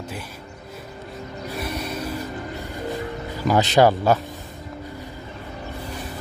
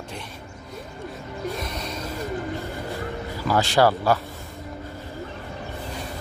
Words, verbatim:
माशाअल्लाह।